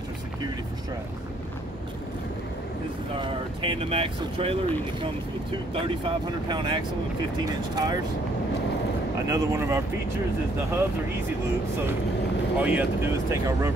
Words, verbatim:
for security for straps. This is our tandem axle trailer. It comes with two thirty-five hundred pound axle and fifteen inch tires. Another one of our features is the hubs are easy lube, so all you have to do is take our rubber